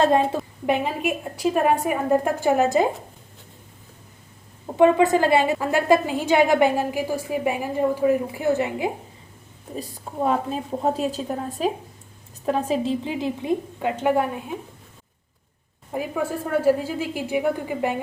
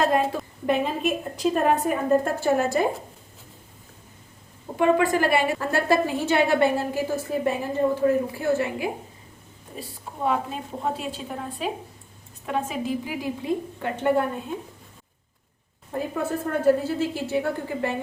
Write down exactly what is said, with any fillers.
लगाएं तो बैंगन के अच्छी तरह से अंदर तक चला जाए। ऊपर ऊपर से लगाएंगे अंदर तक नहीं जाएगा बैंगन के, तो इसलिए बैंगन जो है वो थोड़े रूखे हो जाएंगे। तो इसको आपने बहुत ही अच्छी तरह से इस तरह से डीपली डीपली कट लगाने हैं। और ये प्रोसेस थोड़ा जल्दी जल्दी कीजिएगा क्योंकि बैंगन